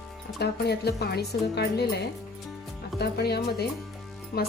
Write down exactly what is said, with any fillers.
आता आपण यातलं पाणी सगळं काढलेलं आहे. आता आपण यामध्ये